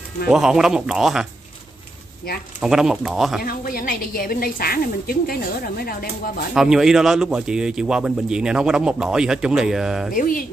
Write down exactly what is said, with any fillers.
Ủa họ không có đóng mộc đỏ hả? Dạ. Không có đóng mộc đỏ hả? Dạ không, có vấn này đi về bên đây xã này mình trứng cái nữa rồi mới đâu đem qua bển. Không, nhưng mà ý đó, đó lúc mà chị chị qua bên bệnh viện này nó không có đóng mộc đỏ gì hết, chúng này uh... biểu